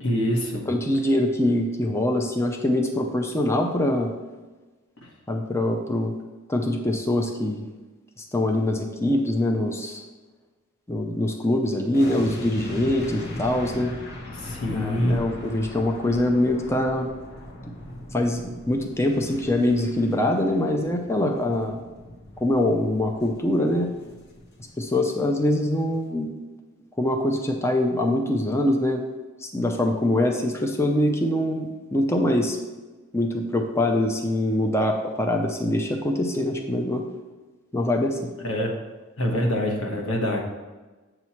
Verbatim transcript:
O Isso. quanto de dinheiro que, que rola, assim, eu acho que é meio desproporcional para o tanto de pessoas que, que estão ali nas equipes, né, nos, no- nos clubes ali, né, os dirigentes e tal, né? É, Sim. eu, eu vejo que é uma coisa meio que tá faz muito tempo assim que já é meio desequilibrada, né? Mas é aquela, a- como é uma cultura, né? As pessoas às vezes não, como é uma coisa que já está há muitos anos, né? Da forma como é, assim, as pessoas meio que não não estão mais muito preocupadas assim em mudar a parada assim, deixa acontecer, né? Acho que mais uma, uma vibe assim. É, é verdade, cara, é verdade.